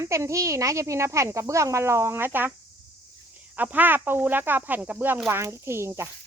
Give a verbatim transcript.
เต็มที่นะยายพินเอาแผ่นกระเบื้องมาลองนะจ๊ะเอาผ้าปูแล้วก็เอาแผ่นกระเบื้องวางอีกทีจ้ะ